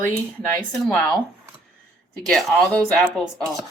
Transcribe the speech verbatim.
Really nice and well to get all those apples. Oh,